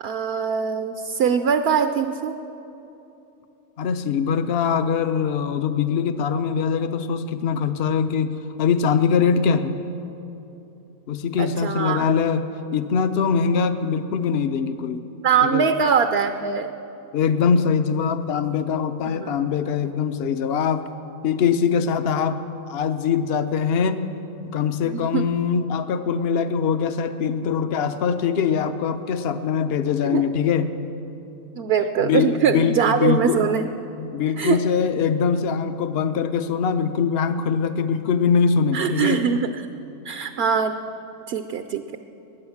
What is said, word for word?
Silver का I think so. अरे silver का अगर अ, जो बिजली के तारों में दिया जाएगा तो सोच कितना खर्चा है कि अभी चांदी का रेट क्या है, उसी के हिसाब अच्छा से हाँ। लगा ले। इतना तो महंगा बिल्कुल भी नहीं देंगे कोई। तांबे अगर का होता है फिर। एकदम सही जवाब, तांबे का होता है, तांबे का एकदम सही जवाब। ठीक है, इसी के साथ आप आज जीत जाते हैं कम से कम। आपका कुल मिला के हो गया शायद तीन करोड़ के आसपास। ठीक है, ये आपको आपके सपने में भेजे जाएंगे। ठीक है, बिल्कुल बिल, बिल्कुल जा बिल, रही हूँ मैं बिल्कुल सोने। बिल्कुल से एकदम से आंख को बंद करके सोना, बिल्कुल भी आंख खोले रख के बिल्कुल भी नहीं सोने का। ठीक है। हाँ ठीक है ठीक है।